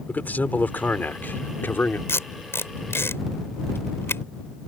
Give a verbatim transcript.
Look at the Temple of Karnak, covering